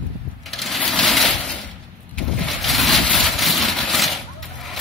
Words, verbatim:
(no speech)